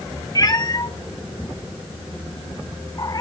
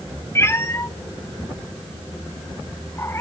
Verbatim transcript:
(no speech)